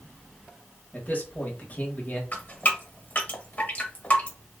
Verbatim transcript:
At this point, the king began